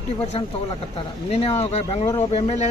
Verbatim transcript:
Fifty percent ತಗೊಳಕತ್ತಾರ. ನಿನ್ನೆ ಬೆಂಗಳೂರು ಒಬ್ಬ M L A